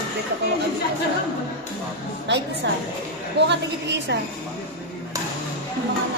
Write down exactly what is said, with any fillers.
Benta ko yung abit isa. Kahit isa. Buka tigit isa.